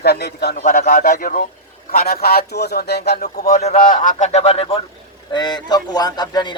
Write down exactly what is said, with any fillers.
Tanneeti kan nu kana kaataa jirru kana kaachuu osoo hin ta'in kan dhukkuba walirraa akka dabarre godhu tokko waan qabdanii